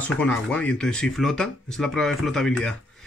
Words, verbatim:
con agua y entonces si flota, es la prueba de flotabilidad.